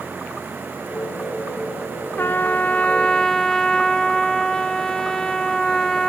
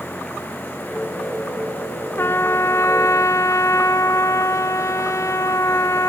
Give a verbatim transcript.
(no speech)